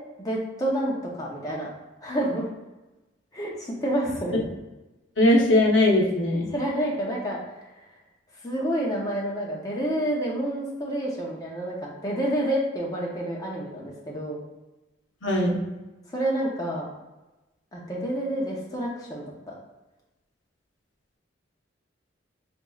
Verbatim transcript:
デッドなんとかみたいな。知ってます？それは知らないですね。知らないか。なんかすごい名前のなんかデデデデモンストレーションみたいな、なんかデデデデって呼ばれてるアニメなんですけど、はい。それなんかあデデデデデストラクションだった。